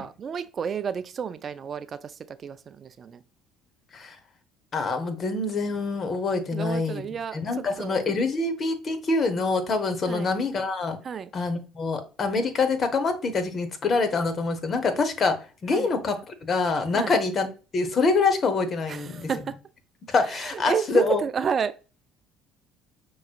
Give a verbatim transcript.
もう一個映画できそうみたいな終わり方してた気がするんですよね。ああ、もう全然覚えてな覚えてない。いですね。いや、なんかその ちょっと、エルジービーティーキュー の多分そのはい。波が、はい。あの、アメリカで高まっていた時期に作られたんだと思うんですけど、なんか確かゲイはい。のカップルがはい。中にいたっていう、それぐらいしか覚えてないんですよね。た、あえ、なんだっの、たはい。